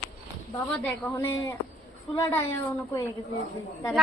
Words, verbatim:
বাবা দেখ ওখানে ফুলাটা এমন কয়ে গেছে